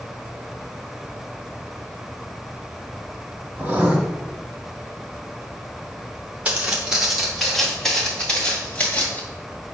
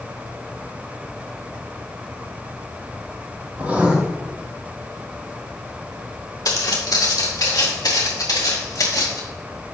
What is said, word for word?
(no speech)